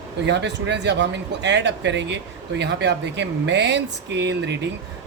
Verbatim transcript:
तो यहाँ पे स्टूडेंट्स जब हम इनको ऐड अप करेंगे तो यहाँ पे आप देखें मेन स्केल रीडिंग